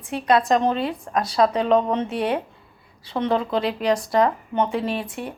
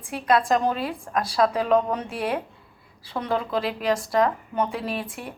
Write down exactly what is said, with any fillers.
দিয়েছি কাঁচামরিচ আর সাথে লবণ দিয়ে সুন্দর করে পেঁয়াজটা মতে নিয়েছি।